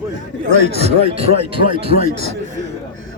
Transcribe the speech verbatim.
Right, right, right, right, right.